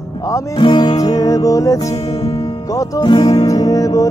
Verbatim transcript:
আমি মিথ্যে বলেছি, কত মিথ্যে